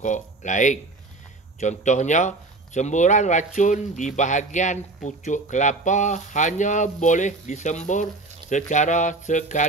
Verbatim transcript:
pokok lain. Contohnya, semburan racun di bahagian pucuk kelapa hanya boleh disembur secara sekali.